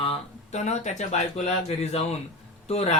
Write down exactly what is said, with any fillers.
त्यानं त्याच्या बायकोला घरी जाऊन तो